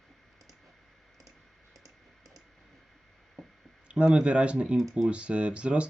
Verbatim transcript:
Mamy wyraźny impuls wzrostu.